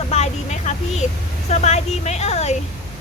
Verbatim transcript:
สบายดีไหมคะพี่สบายดีไหมเอ่ย